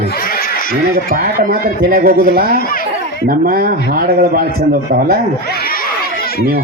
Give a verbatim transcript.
ನನಗೆ ಪಾಠ ಮಾತ್ರ ತಲೆಗೆ ಹೋಗುದಿಲ್ಲ, ನಮ್ಮ ಹಾಡುಗಳು ಭಾಳ ಚಂದ ಹೋಗ್ತಾವಲ್ಲ. ನೀವು